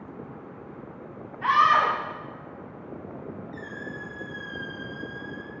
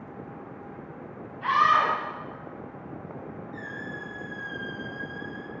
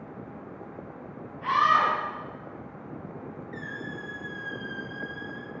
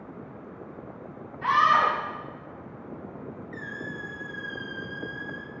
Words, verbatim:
(no speech)